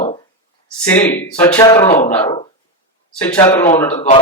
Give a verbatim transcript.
శని స్వక్షేత్రంలో ఉన్నారు. స్వక్షేత్రంలో ఉండటం ద్వారా